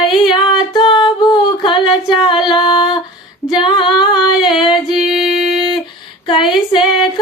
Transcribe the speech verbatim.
भैया तो भूखल चला जाए जी कैसे